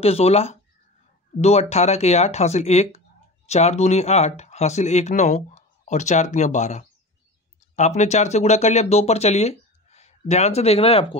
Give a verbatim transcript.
के सोलह, दो अट्ठारह के आठ हासिल एक, चार दूनी आठ हासिल एक नौ और चार तियाँ बारह। आपने चार से गुणा कर लिया। अब दो पर चलिए, ध्यान से देखना है आपको।